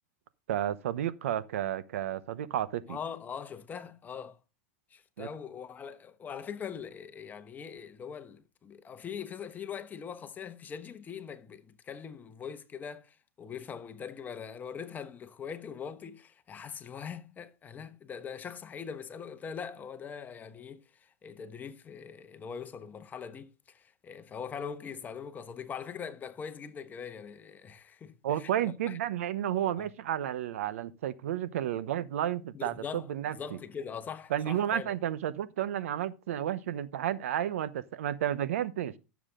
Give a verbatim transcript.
كصديق ك كصديق عاطفي. اه اه شفتها، اه شفتها و- وعلى وعلى فكره ال- يعني ايه اللي هو ال- آه، في في في دلوقتي اللي هو خاصيه في شات جي بي تي انك ب- بتكلم فويس كده وبيفهم ويترجم. انا انا وريتها لاخواتي ومامتي، حاسس اللي هو ها ها- لا ده ده شخص حقيقي ده بيساله، قلت لها لا هو ده يعني ايه إيه، تدريب في ان هو يوصل للمرحله دي. إيه، فهو فعلا ممكن يستخدمه كصديق، وعلى فكره بيبقى كويس جدا كمان يعني. هو كويس جدا لان هو ماشي على ال على السايكولوجيكال جايد لاينز بتاعت الطب بالظبط بالظبط النفسي. كده، اه صح فان صح هو مثلا، فعلا. انت مش هتروح تقول له انا عملت وحش في الامتحان، ايوه انت س- ما انت ما ذاكرتش.